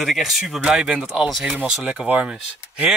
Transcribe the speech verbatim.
Dat ik echt super blij ben dat alles helemaal zo lekker warm is. Heerlijk.